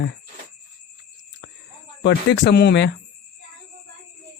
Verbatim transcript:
प्रत्येक समूह में